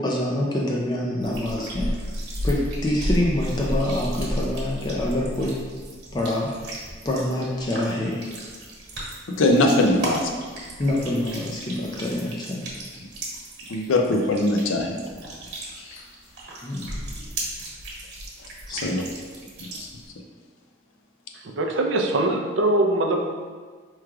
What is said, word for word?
अजानों के दरमियान नमाज में फिर तीसरी मरतबा आपने फरमाया कि अगर कोई पढ़ा पढ़ना चाहे तो नफल नमाज नफल नमाज की बात करें। अच्छा, अगर कोई पढ़ना चाहे डॉक्टर साहब ये सुन्नत तो मतलब